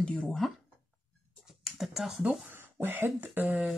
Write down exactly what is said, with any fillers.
نديروها تاخذوا واحد